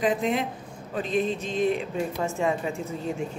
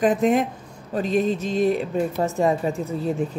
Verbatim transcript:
कहते हैं। और यही जी ये ब्रेकफास्ट तैयार करती है। तो ये देखिए